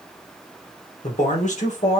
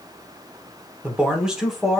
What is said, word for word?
The barn was too far.